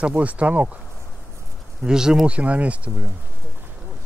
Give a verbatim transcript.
с собой станок. Вяжи мухи на месте, блин.